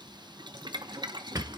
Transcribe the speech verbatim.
(no speech)